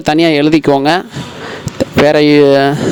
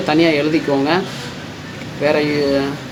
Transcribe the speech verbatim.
தனியாக எழுதிக்கோங்க. வேறு